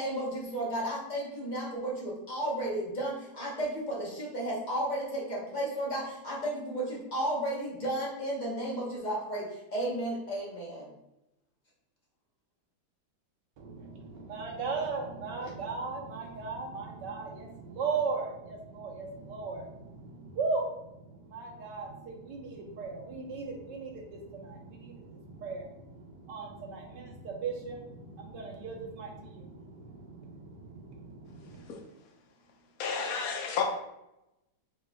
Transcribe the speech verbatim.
name of Jesus, Lord God, I thank you now for what you have already done. I thank you for the shift that has already taken place, Lord God. I thank you for what you've already done. In the name of Jesus, I pray. Amen. Amen. My God, my God, my God, my God. Yes, Lord. Yes, Lord. Yes, Lord. Woo! My God. See, we needed prayer. We needed, we needed this tonight. We needed this prayer on tonight. Minister Bishop, I'm going to yield this mic to you.